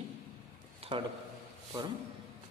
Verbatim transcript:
third form